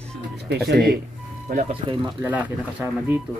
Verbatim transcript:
Especially, kasi, wala kasi kayo lalaki na kasama dito.